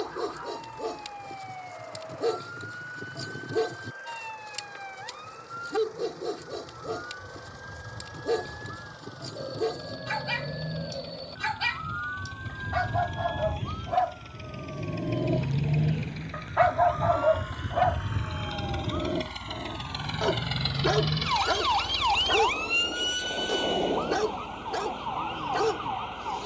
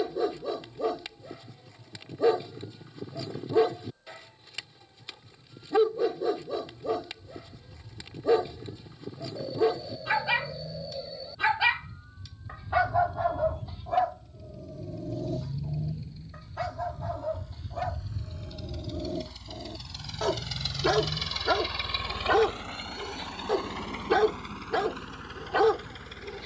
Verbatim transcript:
(no speech)